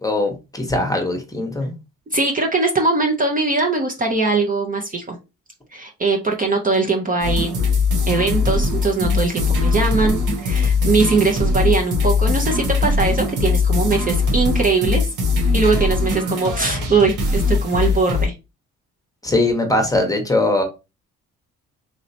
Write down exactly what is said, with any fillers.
o quizás algo distinto. Sí, creo que en este momento de mi vida me gustaría algo más fijo, eh, porque no todo el tiempo hay eventos, entonces no todo el tiempo me llaman, mis ingresos varían un poco. No sé si te pasa eso, que tienes como meses increíbles y luego tienes meses como, uy, estoy como al borde. Sí, me pasa. De hecho,